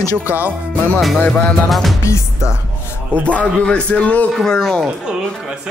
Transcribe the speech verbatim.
o carro, mas mano, nós vai andar na pista. O bagulho vai ser louco, meu irmão. É louco, vai ser